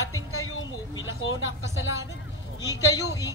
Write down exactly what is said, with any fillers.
Ating kayo mo, pila ko na kasalanan. I kayo, i